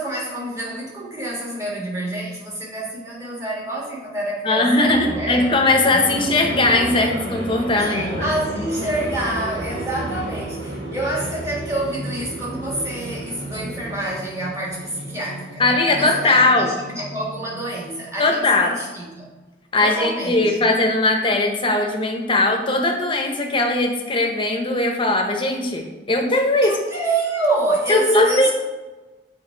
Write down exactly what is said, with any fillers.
começa uma vida muito com crianças neurodivergentes, você vê assim, meu Deus, eu era igualzinho quando era criança. Né? Ele começa a se enxergar em certos comportamentos. A se enxergar, exatamente. Eu acho que você deve ter ouvido isso quando você estudou enfermagem, a parte psiquiátrica. Amiga, total. Com alguma doença. Total. A gente fazendo matéria de saúde mental, toda doença que ela ia descrevendo, eu falava, gente, eu tenho isso. Eu tenho! Eu sou assim.